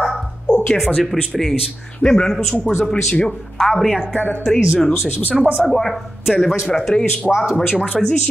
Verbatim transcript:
ou quer fazer por experiência? Lembrando que os concursos da Polícia Civil abrem a cada três anos, ou seja, se você não passar agora, você vai esperar três, quatro, vai chegar uma hora que vai desistir.